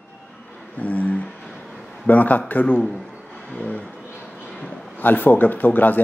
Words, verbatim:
በመካከሉ አልፎ ገብተው ግራዚያ